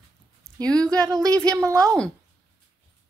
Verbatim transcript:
You gotta leave him alone.